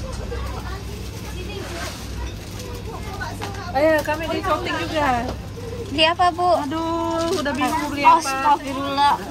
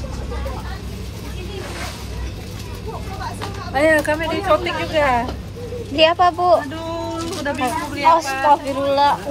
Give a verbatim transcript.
Ayo kami di shopping juga. Beli apa, Bu? Aduh, udah bingung beli apa. Astagfirullah.